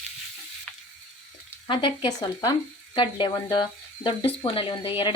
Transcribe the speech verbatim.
ಅದಕ್ಕೆ ಸ್ವಲ್ಪ ಕಡಲೆ ಒಂದು ದೊಡ್ಡ ಸ್ಪೂನಲ್ಲಿ ಒಂದು ಎರಡು